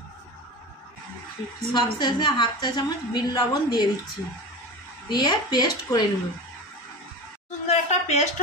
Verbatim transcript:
সব শেষে হাফ চা চামচ বিট লবণ দিয়ে দিচ্ছি, দিয়ে পেস্ট করে নেব। সুন্দর একটা পেস্ট